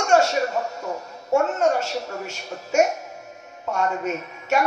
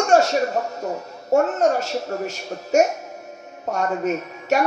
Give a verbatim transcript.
রাসের ভক্ত অন্য রাসে প্রবেশ করতে পারবে। কেন?